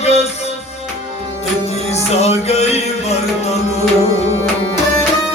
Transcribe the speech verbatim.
गई बरतनों